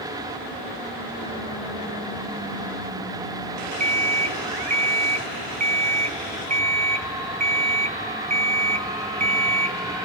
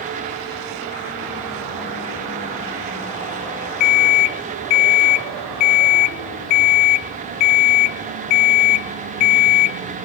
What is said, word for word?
(no speech)